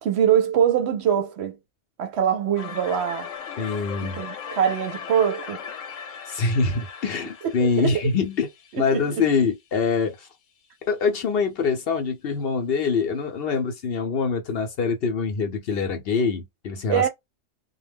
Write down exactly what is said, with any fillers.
que virou esposa do Joffrey. Aquela ruiva lá, que Sim, tem carinha de porco. sim, sim. Mas assim, é, eu, eu tinha uma impressão de que o irmão dele, eu não, eu não lembro se em algum momento na série teve um enredo que ele era gay, ele se relacionava.